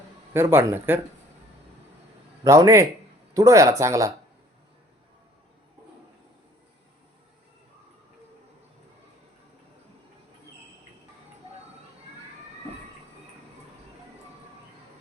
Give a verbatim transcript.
कर भांडणं कर. रावणे तुडव याला चांगला.